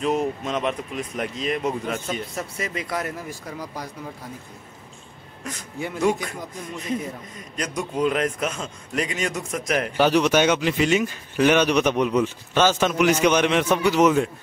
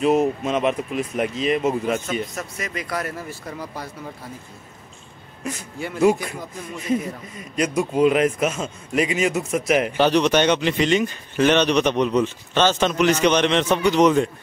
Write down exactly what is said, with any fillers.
जो महाभारत पुलिस लगी है वो गुजराती है। सबसे बेकार है ना विश्वकर्मा पाँच नंबर थाने की। ये मैं दुख अपने मुंह से कह रहा हूँ। ये दुख बोल रहा है इसका, लेकिन ये दुख सच्चा है। राजू बताएगा अपनी फीलिंग। ले राजू बता, बोल बोल राजस्थान पुलिस के बारे में सब कुछ बोल दे।